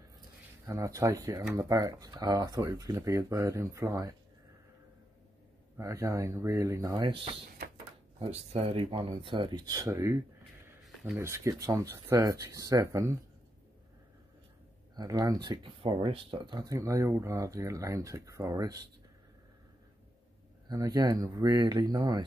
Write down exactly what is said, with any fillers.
and I take it on the back, uh, I thought it was going to be a bird in flight. But again, really nice. That's thirty-one and thirty-two, and it skips on to thirty-seven. Atlantic Forest. I think they all are the Atlantic Forest. And again, really nice.